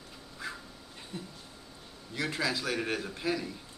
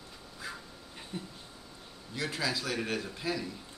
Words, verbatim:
You translate it as a penny.